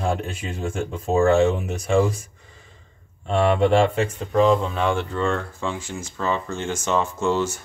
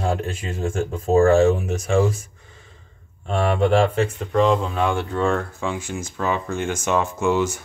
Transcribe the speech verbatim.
had issues with it before I owned this house. Uh, but that fixed the problem. Now the drawer functions properly, the soft close